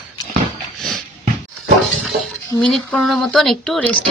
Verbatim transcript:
minute পনেরো মতন একটু রেস্টে